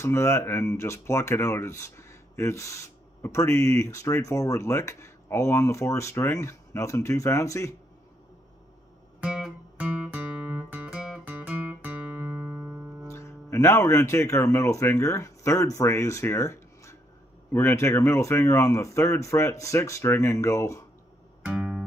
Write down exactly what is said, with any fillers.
listen to that and just pluck it out. It's it's a pretty straightforward lick, all on the fourth string, nothing too fancy. And now we're going to take our middle finger, third phrase here. We're going to take our middle finger on the third fret, sixth string, and go